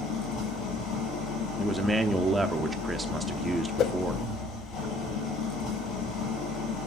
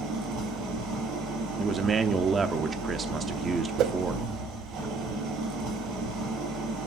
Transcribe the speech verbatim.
There was a manual lever which Chris must have used before.